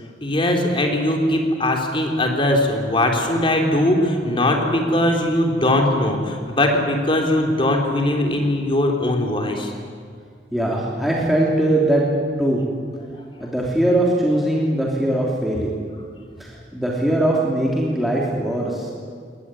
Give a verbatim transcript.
Yes, and you keep asking others, what should I do? Not because you don't know, but because you don't believe in your own voice. Yeah, I felt uh, that too. The fear of choosing, the fear of failing, the fear of making life worse.